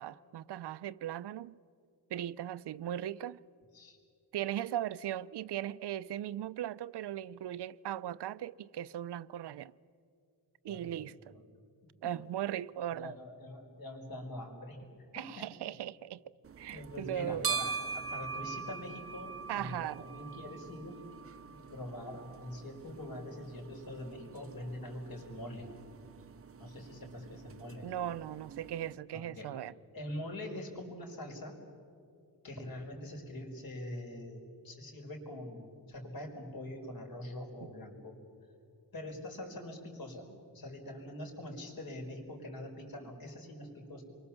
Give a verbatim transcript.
ah, unas tajadas de plátano fritas así muy ricas. Tienes esa versión y tienes ese mismo plato, pero le incluyen aguacate y queso blanco rallado. Y listo. Es muy rico, Ya, ¿verdad? ya- ya me está dando hambre. Entonces, bueno, Bueno, para, para tu visita a México, eh, ajá. también quieres ir y probar en ciertos lugares, en ciertos estados de México, venden algo que es mole. No sé si sepas qué es el mole. No, no, no sé qué es eso, qué es Ok. eso, a ver. El mole es como una salsa que generalmente se escribe, se, se sirve con, se acompaña con pollo y con arroz rojo o blanco. Pero esta salsa no es picosa. O sea, literalmente no es como el chiste de México que nada pica, no. Esa sí no es picosa.